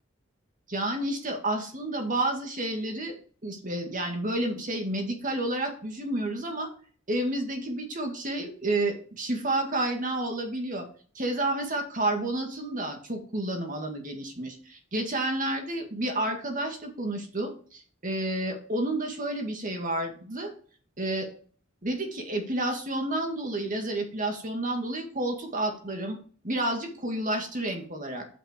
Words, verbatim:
Yani işte aslında bazı şeyleri işte yani böyle şey medikal olarak düşünmüyoruz ama evimizdeki birçok şey e, şifa kaynağı olabiliyor. Keza mesela karbonatın da çok kullanım alanı gelişmiş. Geçenlerde bir arkadaşla konuştum. E, onun da şöyle bir şey vardı. E, Dedi ki epilasyondan dolayı, lazer epilasyondan dolayı koltuk altlarım birazcık koyulaştı renk olarak.